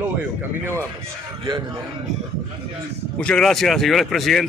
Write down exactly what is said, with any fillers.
Lo veo, caminemos. Muchas gracias, señores presidentes.